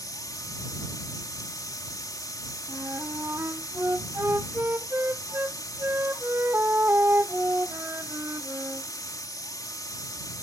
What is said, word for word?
(no speech)